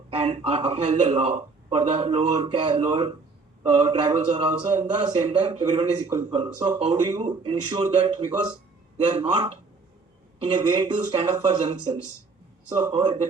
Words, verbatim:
and uh, upheld the law for the lower lower uh, tribals are also at the same time everyone is equal for. So how do you ensure that, because they are not in a way to stand up for themselves? So how